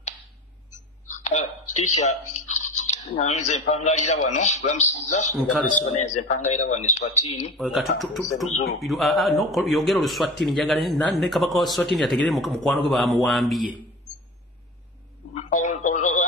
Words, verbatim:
Teacher, nze mpangalira wano gwamusiza nze mpangalira wano Eswatini no yogero Eswatini njagala ne kabaka wa Eswatini ategere mukwano gwe bamuwambiye